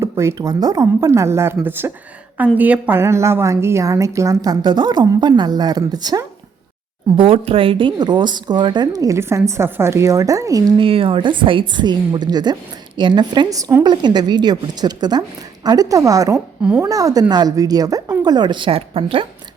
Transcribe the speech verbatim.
போயிட்டு வந்தோம். ரொம்ப நல்லா இருந்துச்சு. அங்கேயே பழம்லாம் வாங்கி யானைக்கெலாம் தந்ததும் ரொம்ப நல்லா இருந்துச்சு. Boat riding, rose garden, elephant சஃபாரியோட இன்னியோட side seeing முடிஞ்சது. என்ன ஃப்ரெண்ட்ஸ், உங்களுக்கு இந்த வீடியோ பிடிச்சிருக்குதா? அடுத்த வாரம் மூணாவது நாள் வீடியோவை உங்களோட ஷேர் பண்ணுறேன்.